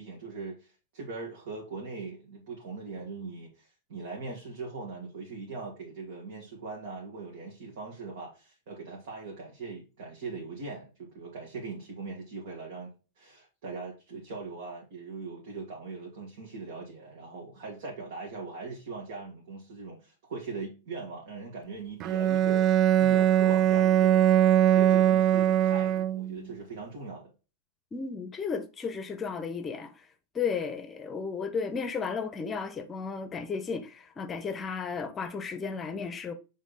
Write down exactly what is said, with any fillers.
就是这边儿和国内不同的点，就是你你来面试之后呢，你回去一定要给这个面试官呢，如果有联系的方式的话，要给他发一个感谢感谢的邮件，就比如感谢给你提供面试机会了，让大家交流啊，也就有对这个岗位有个更清晰的了解，然后还再表达一下，我还是希望加入你们公司这种迫切的愿望，让人感觉你比较理解，比较渴望这样一个态度，我觉得这是非常重要的。嗯，这个确实是重要的一点。对，我我对面试完了，我肯定要写封感谢信啊，感谢他花出时间来面试